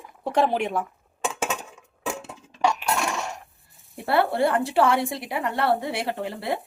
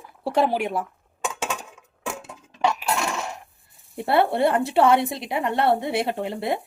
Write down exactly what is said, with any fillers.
குக்கரை மூடிடலாம். இப்போ ஒரு அஞ்சு டு ஆறு விசில் கிட்ட நல்லா வந்து வேகட்டும் எலும்பு.